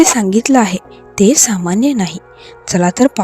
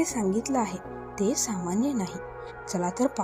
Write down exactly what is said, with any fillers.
सांगितलं आहे ते सामान्य नाही. चला तर